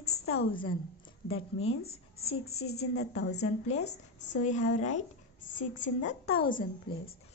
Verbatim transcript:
six thousand. That means six is in the thousand place. So we have write six in the thousand place.